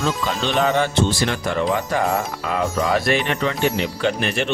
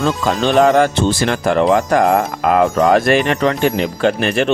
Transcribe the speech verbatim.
కన్నులారా చూసిన తరువాత ఆ రాజు అయినటువంటి నెబుకద్నెజరు